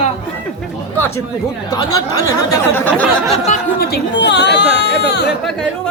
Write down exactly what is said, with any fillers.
Có sự phục vụ tỏ nhớ tỏ này nó đang không có mà chỉ mua.